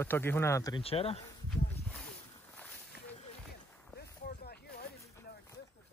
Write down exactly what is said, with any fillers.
Esto aquí es una trinchera.